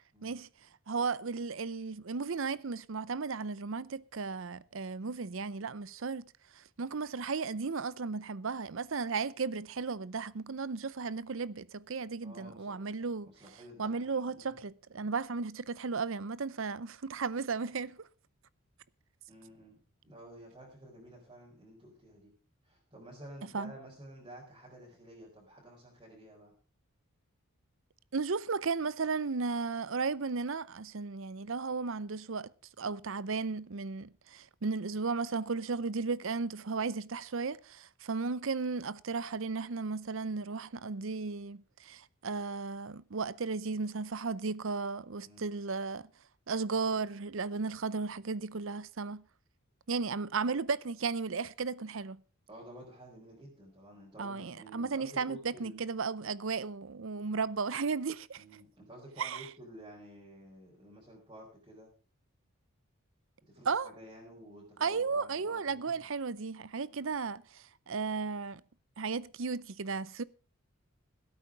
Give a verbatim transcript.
ماشي. هو ال ال الmovie night مش مُعتمد على الromantic آآ movies يعني لأ مش شرط، ممكن مسرحية قديمة أصلًا بنحبها، مثلًا العيال كبرت حلوة وبتضحّك، ممكن نقعد نشوفها وإحنا بناكل لِب it's okay عادي جدًا، آه صح، وأعمل له مسرحية وأعمل فعلًا. له hot chocolate أنا باعرف أعمل hot chocolate حلو أوي عامةً فمتحمسة أعملها له. إمم، إمم. آه، هي فعلًا فكرة جميلة فعلًا اللي أنتِ قُلتيها دي. طب مثلًا ده مثلًا ده كحاجة داخلية، طب حاجة مثلًا خارجية بقى؟ نشوف مكان مثلًا قريب مننا، عشان يعني لو هو ما عندوش وقت أو تعبان من من الأسبوع مثلًا كلّه شغل دي الweekend فهو عايز يرتاح شوية، فممكن أقترح عليه إن إحنا مثلًا نروح نقضّي آآ وقت لذيذ مثلًا في حديقة وسط إمم. ال الأشجار، الألوان الخضرا والحاجات دي كلّها، السما، يعني أم أعمل له picnic يعني من الآخر كده تكون حلوة. آه، ده برضه حاجة جميلة جدًا طبعًا، أنتِ آه، طبعًا ي عامةً نِفْسي قصدِك أعمل وسط picnic ال كده بقى وأجواء و ومربى والحاجات دي. إمم، أنتِ قصدِك طبعًا وسط ال يعني مثلًا park كده، أنتِ في آه. خروجة يعني وتفاعل أيوه، بقى أيوه، آه الأجواء جميل. الحلوة دي، ح حاجات كده آآ حاجات cutey كده س